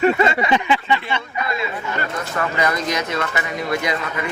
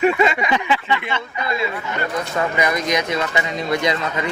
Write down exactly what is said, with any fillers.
આપણે આવી ગયા છીએ વાંકાનેરની બજારમાં ખરીદી